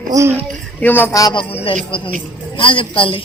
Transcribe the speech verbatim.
yung mapapapunta po. Ah, చెప్తాలి